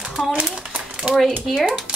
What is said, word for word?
pony right here.